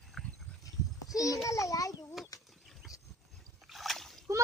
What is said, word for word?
Sino la yai du?